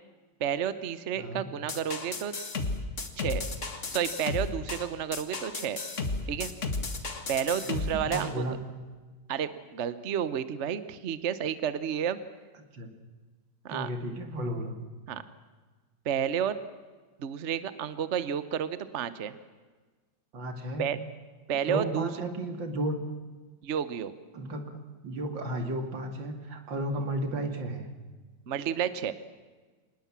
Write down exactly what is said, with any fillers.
पहले और तीसरे का गुना करोगे तो छः, सॉरी पहले और दूसरे का गुना करोगे तो छः, ठीक है। पहले और दूसरा वाला अंकों का, अरे गलती हो गई थी भाई, ठीक है सही कर दिए अब। अच्छा हाँ ठीक है, बोलो बोलो। हाँ, पहले और दूसरे का अंकों का योग करोगे तो पाँच है। पाँच है, पह, पहले और दूसरे की उनका जोड़, योग योग उनका योग, हाँ योग पाँच है और उनका मल्टीप्लाई छः है। मल्टीप्लाई छः,